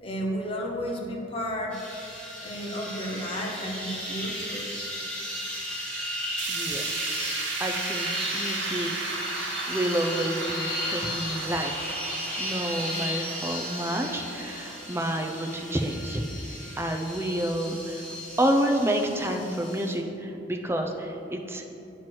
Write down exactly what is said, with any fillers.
uh, will always be part uh, of your life and in the future. Yes, I think music will always be in my life. No matter how much my routine change. I will always make time for music because it's